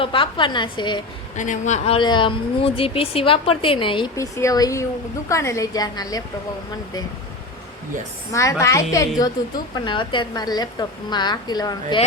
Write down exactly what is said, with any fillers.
આપવાના છે અને હું જે પીસી વાપરતી ને એ પીસી હવે એ દુકાને લઈ જાય ના લેપટોપ મને દે. યસ મારે તો આઈપેડ જોતું હતું પણ અત્યારે મારે લેપટોપમાં રાખી લેવાનું.